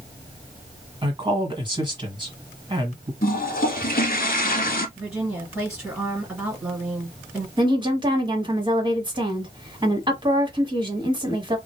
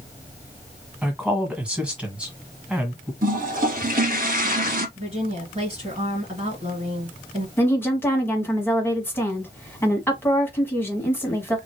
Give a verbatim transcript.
I called assistance, and... Virginia placed her arm about Lorene. And then he jumped down again from his elevated stand, and an uproar of confusion instantly filled...